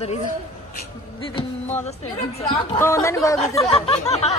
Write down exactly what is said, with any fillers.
दिदी म जस्तै हुन्छ